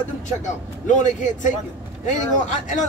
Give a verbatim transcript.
Let them check out, knowing they can't take it. They ain't gonna. I, and I,